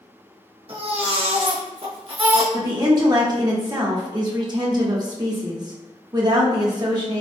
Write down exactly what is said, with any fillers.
But the intellect in itself is retentive of species, without the association